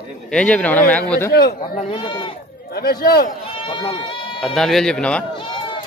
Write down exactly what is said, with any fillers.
ఏం చెప్పినావా మేకపోతు? పద్నాలుగు వేలు చెప్పినావా?